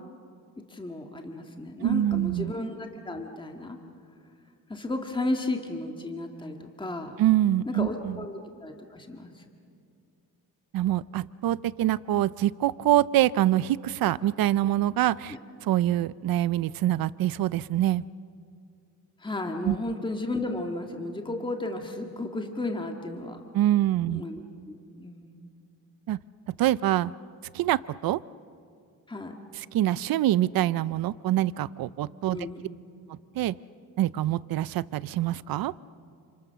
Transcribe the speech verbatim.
いつもありますね。うなんかもう自ん。分だけだみたいな、あ、すごく寂しい気持ちになったりとか、うんなんか落ちうんうん。込んできたりとかします。や、もう圧倒的なこう自己肯定感の低さみたいなものが、そういう悩みに繋がっていそうですね。はい、うん。もうほんとに自分でも思います。もう自己肯定がすっごく低いなっていうのはうーん。思いますね。うん。あ、例えば、好きなことはい。好きな趣味みたいなもの、こう何かこう没頭できるうん。のって、何か持ってらっしゃったりしますか？